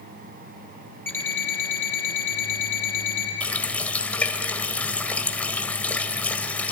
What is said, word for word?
(no speech)